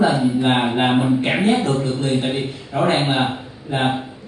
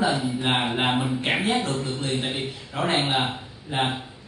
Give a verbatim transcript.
là là là mình cảm giác được được liền, tại vì rõ ràng là là